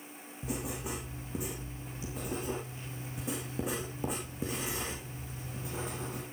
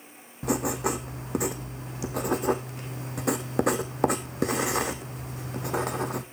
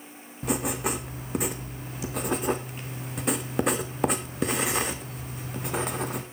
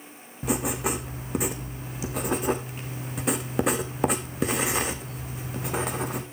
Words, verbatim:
(no speech)